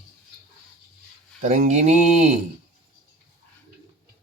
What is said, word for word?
Tarangini.